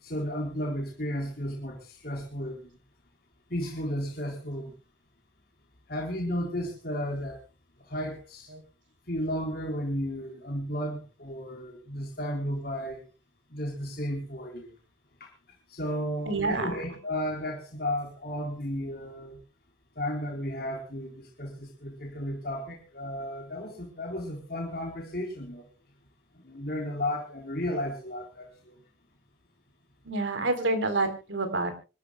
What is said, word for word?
So the unplugged experience feels more stressful, peaceful than stressful. Have you noticed uh, that hikes feel longer when you unplug, or does time go by just the same for you? So Yeah. anyway, uh, that's about all the uh, time that we have to discuss this particular topic. Uh, that was a, that was a fun conversation, though. I learned a lot and realized a lot, actually. Yeah, I've learned a lot too about